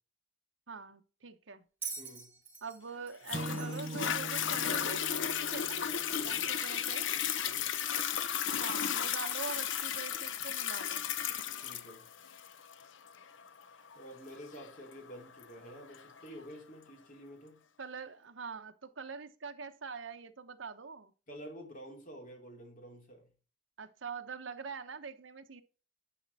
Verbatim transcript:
हाँ, ठीक है। हुँ। अब ऐसे करो तो वो जो चने की पूरी है ना, पैसे पैसे हाँ, वो डालो और अच्छी तरह से इसको मिला लो। ठीक है। और मेरे हिसाब से अब ये बन चुका है ना, बस इतना ही होगा इसमें चीज़ चिली में तो। कलर हाँ, तो कलर इसका कैसा आया ये तो बता दो। कलर वो ब्राउन सा हो गया, गोल्डन ब्राउन सा। अच्छा, मतलब लग रहा है ना देखने में चीज।